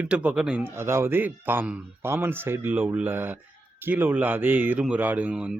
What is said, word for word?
வீட்டு பக்கம் அதாவது பாம் பாமன் சைடில் உள்ள கீழே உள்ள அதே இரும்பு ராடுங்க வந்து